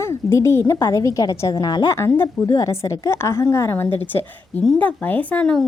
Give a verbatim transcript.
திடீர்னு பதவி கிடைச்சதுனால அந்த புது அரசருக்கு அகங்காரம் வந்துடுச்சு. இந்த வயசானவங்க